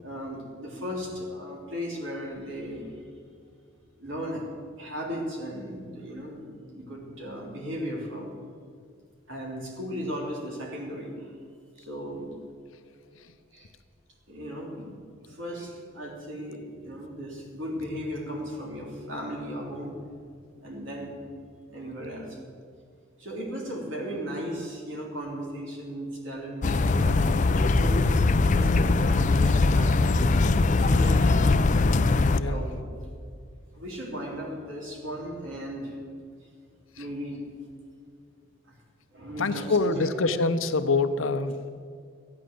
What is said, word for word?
Um, the first uh, place where they learn habits and you know good uh, behavior from, and school is always the secondary. So you know first I'd say you know this good behavior comes from your family or home, and then anywhere else. So it was a very nice you know conversation, Stalin. You know we should wind up this one, and maybe mm, Thanks for discussions about uh,